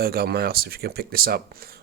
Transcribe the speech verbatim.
ergo mouse if you can pick this up